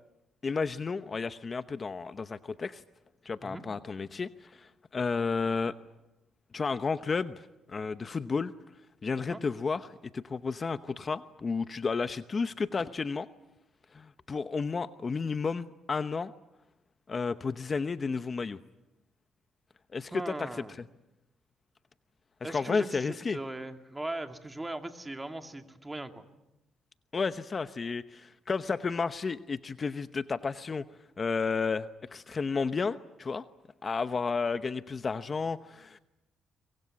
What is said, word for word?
Imaginons, regarde, je te mets un peu dans, dans un contexte, tu vois, par Mhm. rapport à ton métier. Euh, Tu vois, un grand club euh, de football viendrait D'accord. te voir et te proposer un contrat où tu dois lâcher tout ce que tu as actuellement pour au moins, au minimum, un an euh, pour designer des nouveaux maillots. Est-ce que toi, Hmm. t'accepterais? Parce Est-ce qu'en que vrai, c'est risqué. j'accepterais? Ouais, parce que je, ouais, en fait, c'est vraiment, c'est tout ou rien, quoi. Ouais, c'est ça. C'est comme ça peut marcher et tu peux vivre de ta passion euh, extrêmement bien, tu vois, à avoir euh, gagné plus d'argent,